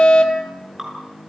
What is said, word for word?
(no speech)